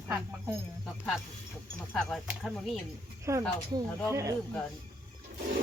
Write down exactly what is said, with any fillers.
ผักมะฮุงมะผักมะผักว่าขั้นบนนี้เอาเอาดองลืมกัน